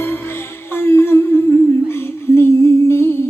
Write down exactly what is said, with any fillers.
അന്നും നിന്നെ